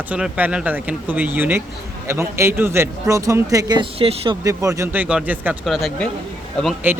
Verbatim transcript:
আঁচলের প্যানেলটা দেখেন খুবই ইউনিক এবং এ টু জেড প্রথম থেকে শেষ অবধি পর্যন্তই গর্জিয়াস কাজ করা থাকবে এবং এইটা